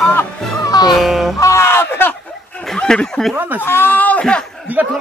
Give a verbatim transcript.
아, 아, 그림이. 아, 네가